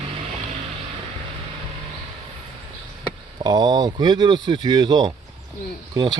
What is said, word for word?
아, 그 헤드레스 뒤에서 응. 그냥 차